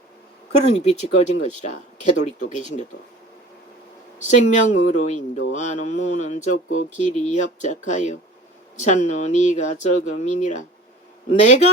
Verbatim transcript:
그러니 빛이 꺼진 것이라. 캐톨릭도 개신교도. 생명으로 인도하는 문은 좁고 길이 협착하여 찾는 이가 적음이니라. 내가